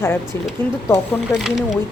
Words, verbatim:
খারাপ ছিল, কিন্তু তখনকার দিনে ওই